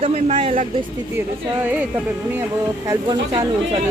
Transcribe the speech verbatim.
एकदमै माया लाग्दो स्थितिहरू छ है। तपाईहरु पनि अब हेल्प गर्न चाहनुहुन्छ भने